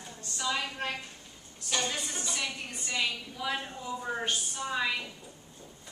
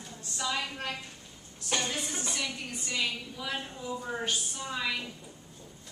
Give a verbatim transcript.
sine, right? So this is the same thing as saying one over sine